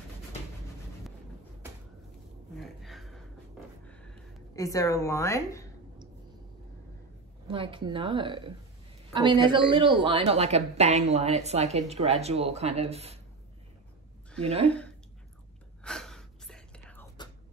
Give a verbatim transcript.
Right. Is there a line? Like, no. I mean, there's a little line, not like a bang line. It's like a gradual kind of, you know?